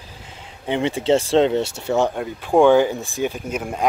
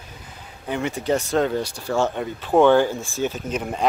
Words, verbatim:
and went to guest service to fill out a report and to see if they can give him